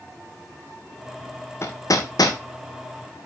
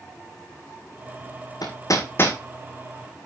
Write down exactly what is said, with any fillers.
(no speech)